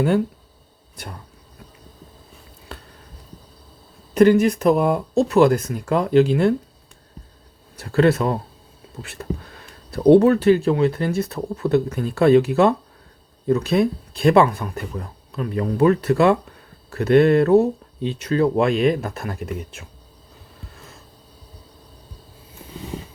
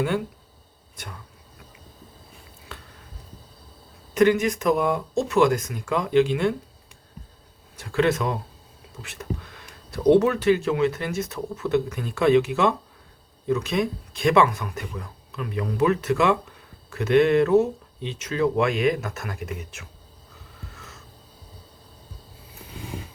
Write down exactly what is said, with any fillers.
는 자 트랜지스터가 오프가 됐으니까 여기는 자 그래서 봅시다. 자, 오 볼트일 경우에 트랜지스터 오프 되니까 여기가 이렇게 개방 상태고요. 그럼 영 볼트가 그대로 이 출력 Y에 나타나게 되겠죠.